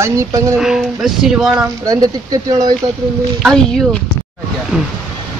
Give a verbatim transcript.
ബസ്സിന് പോണം. എന്റെ ടിക്കറ്റിനുള്ള പൈസ അത്രേ ഉള്ളൂ. അയ്യോ